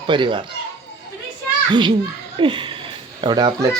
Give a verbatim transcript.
परिवार एवढा आपल्या